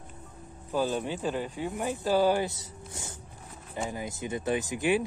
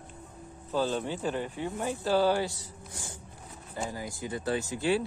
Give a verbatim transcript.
Follow me to review my toys. And I see the toys again.